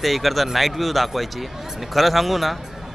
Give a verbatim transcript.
ते इकडचा night view दाखवायची. आणि खरं सांगू ना